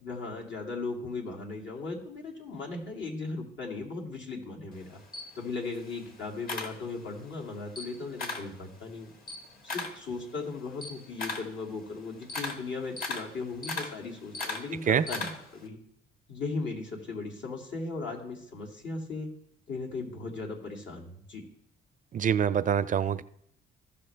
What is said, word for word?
जहाँ ज़्यादा लोग होंगे वहाँ नहीं जाऊँगा, तो मेरा जो मन है ना ये एक जगह रुकता नहीं है, बहुत विचलित मन है मेरा। कभी लगेगा कि ये किताबें मँगाता हूँ या पढ़ूँगा, मँगा तो लेता हूँ लेकिन कभी पढ़ता नहीं हूँ। सिर्फ़ सोचता तो मैं बहुत हूँ कि ये करूँगा, वो करूँगा, जितनी भी दुनिया में अच्छी बातें होंगी मैं सारी सोचता हूँ, लेकिन ठीक है। करता नहीं हूँ कभी। यही मेरी सबसे बड़ी समस्या है और आज मैं इस समस्या से कहीं न कहीं बहुत ज़्यादा परेशान हूँ। जी। जी, मैं बताना चाहूँगा कि